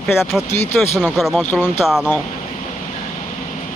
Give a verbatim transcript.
per la partita e sono ancora molto lontano.